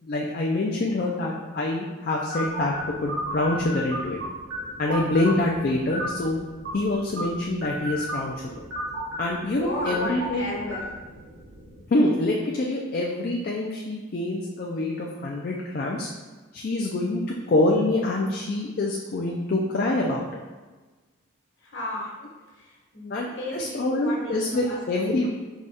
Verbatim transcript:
Like I mentioned her that I have said that to put brown sugar into it, and I blamed that waiter. So he also mentioned that he has brown sugar, and you know Oh, every and time. anger. Hmm, let me tell you, every time she gains a weight of one hundred grams, she is going to call me and she is going to cry about it. Ha. And this Basically, problem what is is known with as every, bullying.